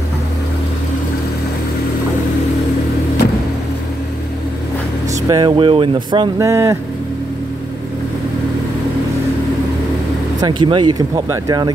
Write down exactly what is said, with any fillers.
Spare wheel in the front there. Thank you, mate. You can pop that down again.